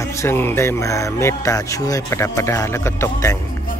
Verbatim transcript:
ซึ่งได้มาเมตตาช่วยประดับประดาและก็ตกแต่ง